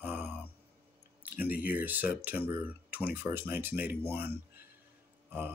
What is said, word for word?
uh, in the year September twenty-first, nineteen eighty-one. Uh,